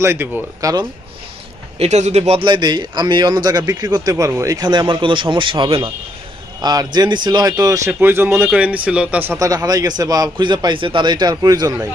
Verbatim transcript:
বদলাই দেব, কারণ এটা যদি বদলাই দেই আমি অন্য জায়গায় বিক্রি করতে পারবো, এখানে আমার কোনো সমস্যা হবে না। আর যে নিছিল হয়তো সে প্রয়োজন মনে করে নিছিল, তার ছাতাটা হারাই গেছে বা খুঁজে পাইছে, তার এটা আর প্রয়োজন নাই।